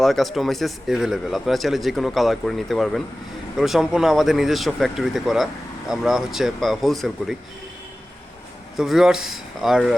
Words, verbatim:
Colour কাস্টমাইজেস available, আপনারা চাইলে যে কোনো কালার করে নিতে পারবেন। এগুলো সম্পূর্ণ আমাদের নিজস্ব ফ্যাক্টরিতে করা, আমরা হচ্ছে হোলসেল করি। তো ভিউয়ার্স, আর